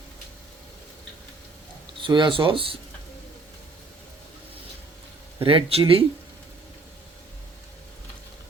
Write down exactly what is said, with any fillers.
soya sauce, red chili,